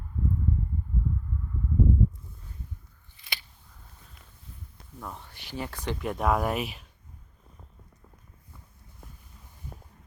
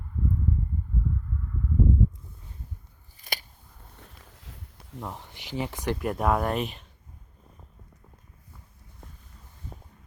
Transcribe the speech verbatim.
No, śnieg sypie dalej.